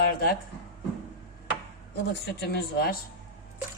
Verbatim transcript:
bardak ılık sütümüz var.